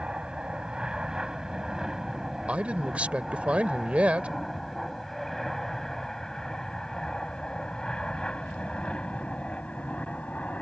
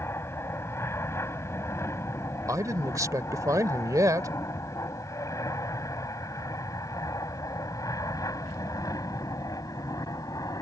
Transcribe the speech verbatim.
I didn't expect to find him yet.